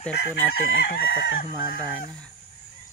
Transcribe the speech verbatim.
after po natin ito kapag humaba na.